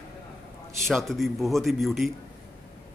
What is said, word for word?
ਛੱਤ ਦੀ ਬਹੁਤ ਹੀ ਬਿਊਟੀ।